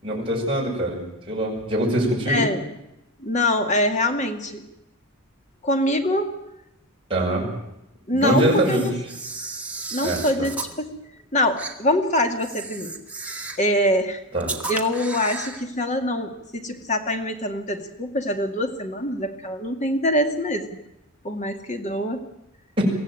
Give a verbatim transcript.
Não acontece nada, cara. Sei lá. Já aconteceu isso contigo? É, não, é realmente. Comigo, Tá. Não não, porque eu não, diretamente. não É, sou tá. desse tipo. Não, vamos falar de você primeiro. É, Tá. eu acho que se ela não. Se, tipo, se ela tá inventando muita desculpa, já deu duas semanas, é porque ela não tem interesse mesmo. Por mais que doa.